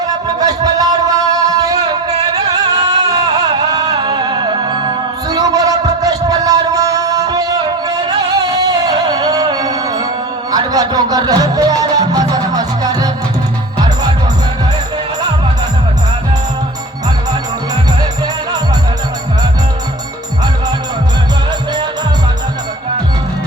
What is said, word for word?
प्रकाश पलाडवा सुरू बोला प्रकाश पलाडवा आडवा डोंगर रहते यार माझा नमस्कार आडवा डोंगर रहते यार माझा नमस्कार आडवा डोंगर रहते यार माझा नमस्कार आडवा डोंगर रहते यार माझा नमस्कार